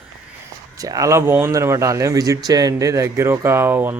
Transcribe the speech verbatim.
చాలా బాగుందనమాట ఆలయం. విజిట్ చేయండి. దగ్గర ఒక వన్